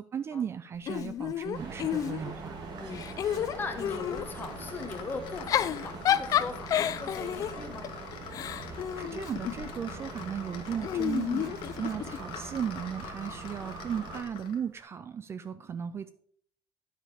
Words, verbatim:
关键点还是要保持饮食的多样化。那牛乳草饲牛肉不好这个说法是吗？是这样的，这个说法呢有一定的争议。那草饲牛呢，它需要更大的牧场，所以说可能会